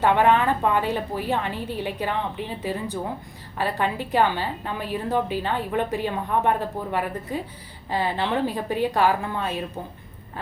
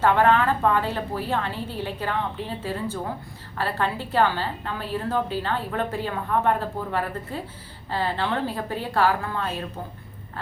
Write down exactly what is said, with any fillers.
தவறான பாதையில் போய் அநீதி இழைக்கிறான் அப்படின்னு தெரிஞ்சும் அதை கண்டிக்காமல் நம்ம இருந்தோம் அப்படின்னா இவ்வளோ பெரிய மகாபாரத போர் வர்றதுக்கு நம்மளும் மிகப்பெரிய காரணமாக இருப்போம்.